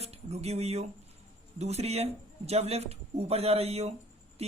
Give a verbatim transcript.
रुकी हुई हो, दूसरी है जब लिफ्ट ऊपर जा रही हो,